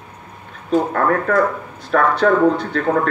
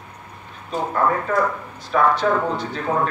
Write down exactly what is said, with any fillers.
তো আমি একটা স্ট্রাকচার বলছি, যে কোনো